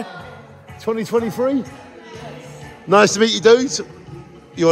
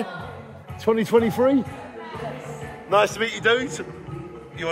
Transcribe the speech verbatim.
twenty twenty-three. Nice to meet you, dude.